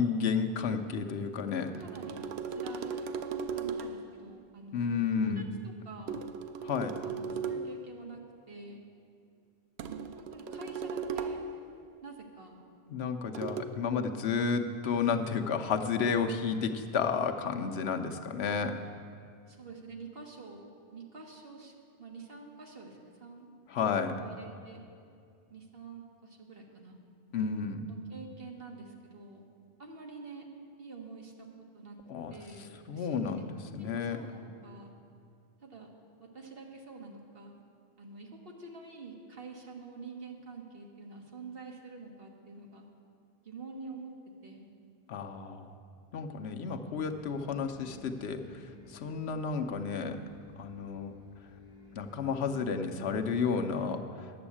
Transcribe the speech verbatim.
人間関係というかね、うん、はい、なんかじゃあ今までずっとなんていうか外れを引いてきた感じなんですかね。そうですね、に箇所、に箇所し、まあ、に、さん箇所ですね、さん箇所は入れて、に、さん箇所ぐらいかな、い。うん。の経験なんですけど、あんまりね、いい思いしたことなくあ、て、そうなんですみんなそうなね。のか、ただ私だけそうなのか、あの居心地のいい会社の人間関係っていうのは存在するのかっていうのが疑問に思ってて、ああ、なんかね、今こうやってお話ししてて、そんななんかね、あの、仲間外れにされるような